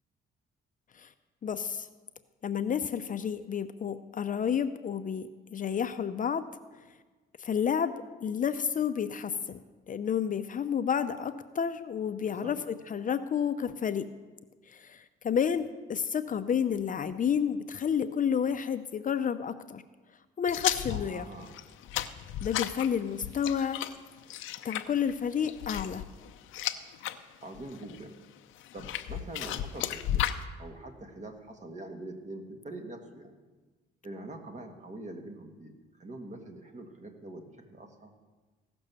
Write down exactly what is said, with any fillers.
بُص، لمّا الناس في الفريق بيبقوا قرايب وبيريّحوا لبعض، فاللعب نَفْسه بيتحسّن، لإنّهم بيفهموا بعض أكتر وبيعرفوا يتحرّكوا كفريق. كمان الثقة بين اللاعبين بتخلّي كل واحد يجرّب أكتر وما يخافش إنه يغلط، ده بيخلّي المستوى بتاع كل الفريق أعلى. عظيم جدًا. طب مثلًا لو حصل مشكلة أو حتى خلاف حصل يعني بين اتنين في الفريق نفسه يعني، العلاقة بقى القوية اللي بينهم دي بتخلّيهم مثلًا يحلّوا الخلاف دوّة بشكل أسرع؟